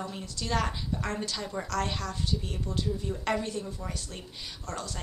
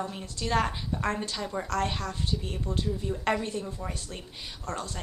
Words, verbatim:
all means do that, but I'm the type where I have to be able to review everything before I sleep, or else I